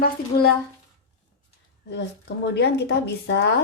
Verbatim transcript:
plastik gula. Kemudian kita bisa